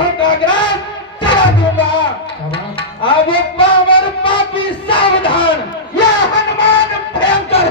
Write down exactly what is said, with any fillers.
चला दूंगा। अब पावर पापी सावधान, यह हनुमान भयंकर